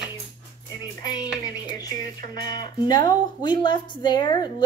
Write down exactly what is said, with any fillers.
Any, any pain, any issues from that? No, we left there